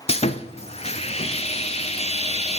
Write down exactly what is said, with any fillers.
(no speech)